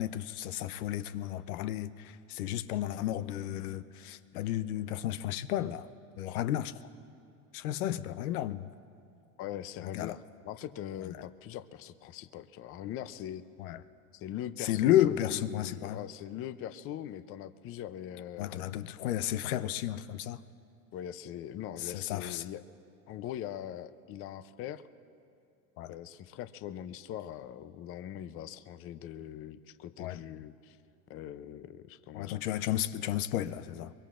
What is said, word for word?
Et tout ça s'affolait, tout le monde en parlait. C'était juste pendant la mort de, bah, du, du personnage principal, là, euh, Ragnar, je crois. Je crois que ça, il s'appelle Ragnar, le, Ouais, c'est le gars Ragnar. là. En fait, euh, t'as plusieurs persos principaux. Tu vois. Ragnar, c'est Ouais. c'est le C'est perso, le perso principal. voilà, c'est le perso, mais t'en as plusieurs. Et, Ouais, euh, t'en as d'autres. Je crois qu'il y a ses frères aussi, un truc comme ça. ouais, il y a ses- non, il y a Ça, ça, ses- il y a- en gros, il y a... il a un frère. ouais, Euh, son frère, tu vois, dans l'histoire, euh, au bout d'un moment, il va se ranger de... du côté ouais. du. euh, Comment Ouais, attends, dire? tu vas, tu vas me, sp- tu vas me spoil là, c'est ça.